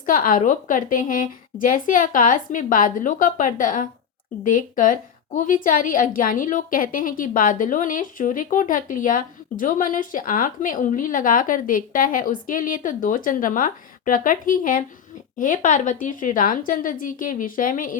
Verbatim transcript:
उसका आरोप करते हैं। जैसे आकाश में बादलों का पर्दा देखकर कुविचारी अज्ञानी लोग कहते हैं कि बादलों ने सूर्य को ढक लिया। जो मनुष्य आंख में उंगली लगाकर देखता है उसके लिए तो दो चंद्रमा प्रकट ही हैं। हे पार्वती, श्री रामचंद्र जी के विषय में